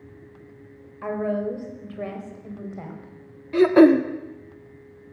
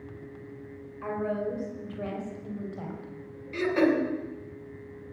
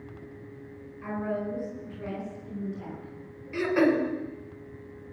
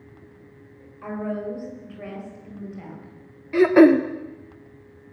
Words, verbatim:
I rose, dressed, and went out.